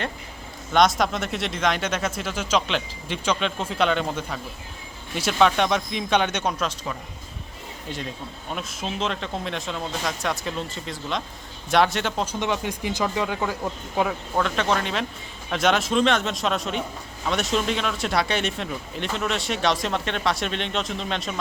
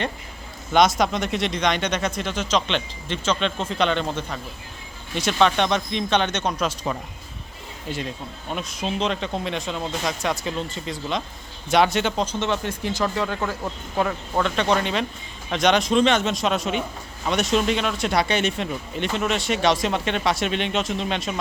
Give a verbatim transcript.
Last আপনাদেরকে যে ডিজাইনটা দেখাচ্ছি এটা হচ্ছে চকলেট, ডিপ চকলেট কফি কালারের মধ্যে থাকবে। নিচের পার্টটা আবার ক্রিম কালার দিয়ে কন্ট্রাস্ট করা। এই যে দেখুন অনেক সুন্দর একটা কম্বিনেশনের মধ্যে থাকছে আজকে লোন থ্রি পিসগুলো। যার যেটা পছন্দ হবে আপনি স্ক্রিনশট দিয়ে অর্ডার করে অর্ডারটা করে নেবেন। আর যারা শোরুমে আসবেন সরাসরি, আমাদের শোরুম ঠিকানা হচ্ছে ঢাকা এলিফেন্ট রোড। এলিফেন্ট রোডে এসে গাউসিয়া মার্কেটের পাশের বিল্ডিংটা হচ্ছে নূর ম্যানশন